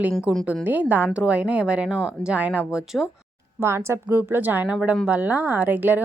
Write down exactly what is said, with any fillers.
Link ఉంటుంది. దాని through అయినా ఎవరైనా జాయిన్ అవ్వచ్చు. వాట్సాప్ గ్రూప్లో జాయిన్ అవ్వడం వల్ల రెగ్యులర్గా